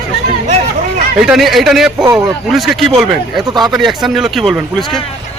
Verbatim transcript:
এইটা নিয়ে এইটা নিয়ে পুলিশকে কি বলবেন? এত তাড়াতাড়ি অ্যাকশন নিল, কি বলবেন পুলিশকে?